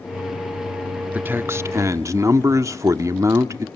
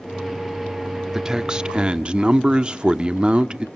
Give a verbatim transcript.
the text and numbers for the amount